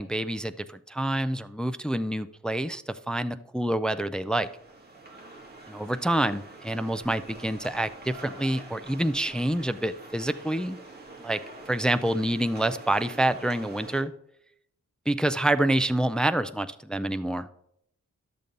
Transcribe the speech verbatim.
babies at different times or move to a new place to find the cooler weather they like. And over time, animals might begin to act differently or even change a bit physically, like, for example, needing less body fat during the winter because hibernation won't matter as much to them anymore.